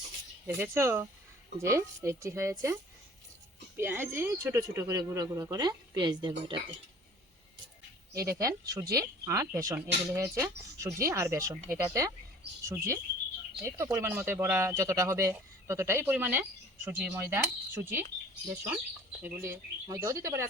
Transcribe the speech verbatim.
দেখেছো যে এটি হয়েছে। পেঁয়াজে ছোট ছোট করে গুঁড়ো গুঁড়ো করে পেঁয়াজ দেবো এটাতে। এই দেখেন সুজি আর বেসন, এগুলি হয়েছে সুজি আর বেসন। এটাতে সুজি একটু পরিমাণ মতো, বড়া যতটা হবে ততটাই পরিমাণে সুজি, ময়দা, সুজি, বেসন, এগুলি ময়দাও দিতে পারে।